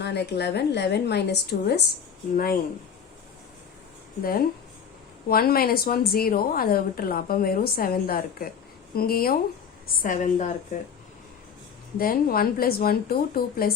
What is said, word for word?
like eleven. eleven minus two is nine. Then one minus one zero. அதை விட்டுறலாம். அப்ப வெறும் seven தான் இருக்கு. இங்கேயும் seven தான் இருக்கு. Then one plus one two. two plus